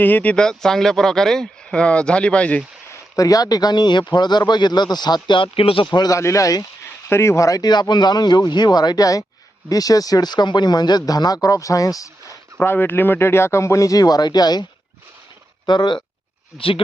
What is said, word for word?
ही तिथं चांगल्या प्रकारे झाली पाहिजे। तर या ठिकाणी हे फळ जर बघितलं तर सात ते आठ किलोचं फळ झालेलं आहे। तर ही व्हरायटी आपण जाणून घेऊ। ही व्हरायटी आहे डीशेस सीड्स कंपनी म्हणजे धना क्रॉप सायन्स प्रायव्हेट लिमिटेड या कंपनीची व्हरायटी आहे। तर जी